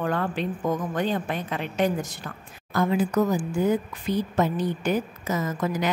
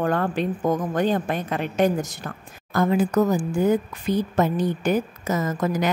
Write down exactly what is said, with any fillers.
போகலாம் அப்படின்னு போகும்போது என் பையன் கரெக்டாக எழுந்திரிச்சிட்டான். அவனுக்கும் வந்து ஃபீட் பண்ணிவிட்டு க கொஞ்சம் நேரம்